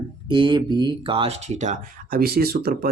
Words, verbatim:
A B cos theta. अब इसी सूत्र पर